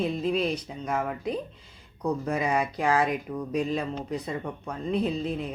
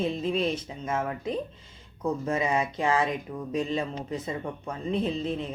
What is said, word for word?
హెల్దీవే వేసినాం కాబట్టి కొబ్బరి, క్యారెట్, బెల్లము, పెసరపప్పు అన్నీ హెల్దీనే